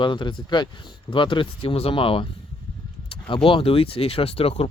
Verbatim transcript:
два на тридцять п'ять, два тридцять йому замало. Або, дивіться, ще з трьох корпусів.